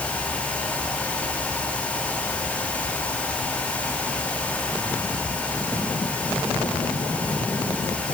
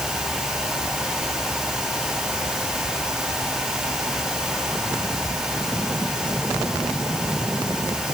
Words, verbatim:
(no speech)